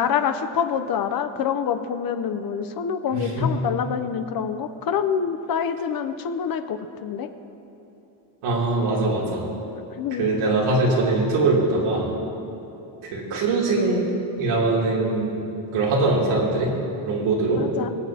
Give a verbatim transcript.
알아라 슈퍼보드 알아? 그런 거 보면은 뭐 손오공이 타고 날아다니는 그런 거? 그런 사이즈면 충분할 것 같은데? 아, 맞아, 맞아. 그 음. 내가 사실 전에 유튜브를 보다가 그 크루징이라는 걸 하더라고 사람들이 롱보드로. 맞아.